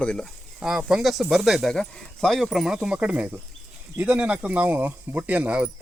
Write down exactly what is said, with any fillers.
ಬರೋದಿಲ್ಲ. ಆ ಫಂಗಸ್ ಬರದೇ ಇದ್ದಾಗ ಸಾಯುವ ಪ್ರಮಾಣ ತುಂಬ ಕಡಿಮೆ ಆಯಿತು. ಇದನ್ನೇನಾಗ್ತದೆ, ನಾವು ಬುಟ್ಟಿಯನ್ನು